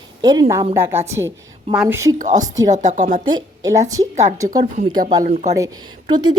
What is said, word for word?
এর নামডাক আছে। মানসিক অস্থিরতা কমাতে এলাচি কার্যকর ভূমিকা পালন করে। প্রতিদিন